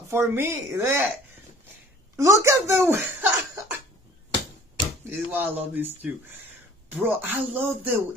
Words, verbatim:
For me, that look at the. This is why I love this too, bro. I love the